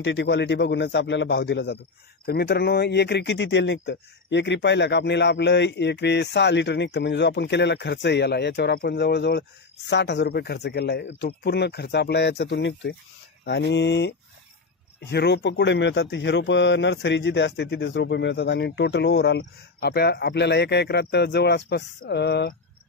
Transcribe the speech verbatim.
Quantity quality बघूनच आपल्याला भाव दिला जातो। तर मित्रांनो एकरी किती तेल निघतं, एकरी पहिल्या कापणीला आपलं एकरी सहा लिटर निघतं, म्हणजे जो आपण केलेला खर्च आहे याला याच्यावर आपण जवळजवळ साठ हजार रुपये खर्च केला आहे, तो पूर्ण खर्च आपला याच्यातून निघतोय। आणि हे रोप कुठे मिळतात, हे रोप नर्सरी जिथे असते तिथेच रोप मिळतात। आणि टोटल ओव्हरऑल आपल्या आपल्याला एका एकरात जवळ आसपास